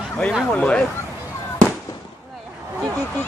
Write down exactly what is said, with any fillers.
เฮ้ยยังไม่หมดเลยจิ๊ดจิ๊ดจิ๊ด